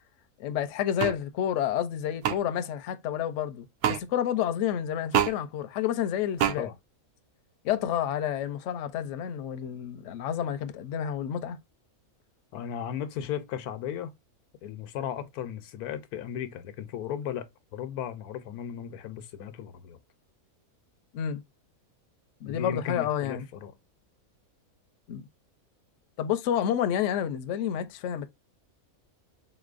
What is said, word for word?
بقت حاجه زي الكوره، قصدي زي الكوره مثلا، حتى ولو برضو، بس الكوره برضو عظيمه من زمان، مش بتكلم عن الكوره، حاجه مثلا زي السباق طبعا. يطغى على المصارعه بتاعت زمان والعظمه اللي كانت بتقدمها والمتعه. انا عن نفسي شايف كشعبيه المصارعه اكتر من السباقات في امريكا، لكن في اوروبا لا، اوروبا معروف عنهم انهم بيحبوا السباقات والعربيات. امم دي دي برضو حاجه يمكن اه يعني. اختلاف اراء. مم. طب بص، هو عموما يعني انا بالنسبه لي ما عدتش فاهم